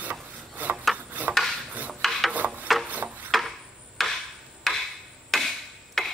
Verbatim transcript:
(no speech)